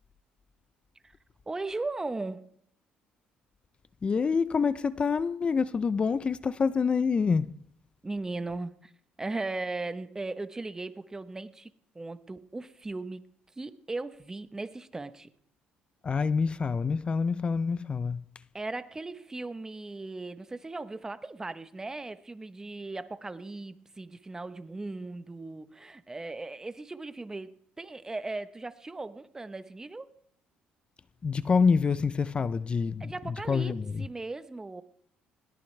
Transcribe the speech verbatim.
Oi, João. E aí, como é que você tá, amiga? Tudo bom? O que que você tá fazendo aí? Menino, é, é, eu te liguei porque eu nem te conto o filme que eu vi nesse instante. Ai, me fala, me fala, me fala, me fala. Era aquele filme, não sei se você já ouviu falar, tem vários, né? Filme de apocalipse, de final de mundo, é, é, esse tipo de filme. Tem, é, é, tu já assistiu algum tá nesse nível? De qual nível, assim, você fala? De, É de de qual apocalipse gênero? mesmo.